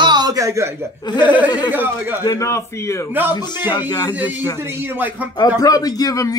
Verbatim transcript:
Oh, okay, good, good. There you go, good. They're not for you. Not for me. You didn't eat them like Humpty Dumpty. I'll probably give him the